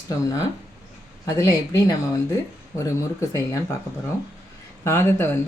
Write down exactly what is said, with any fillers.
வச்சிட்டோம்னா அதில் எப்படி நம்ம வந்து ஒரு முறுக்கு செய்யலான்னு பார்க்க போகிறோம். சாதத்தை வந்து